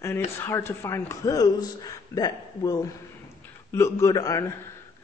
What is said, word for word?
and it's hard to find clothes that will look good on